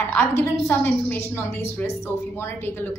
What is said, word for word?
And I've given some information on these risks, so if you want to take a look